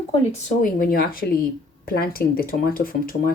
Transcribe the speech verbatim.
call it sowing when you're actually planting the tomato from tomato.